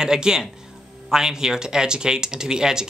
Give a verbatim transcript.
And again, I am here to educate and to be educated.